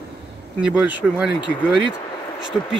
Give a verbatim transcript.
небольшой, маленький, говорит, что печь